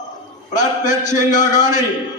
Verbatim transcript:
ప్రత్యక్షంగా కానీ